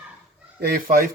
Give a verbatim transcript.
A five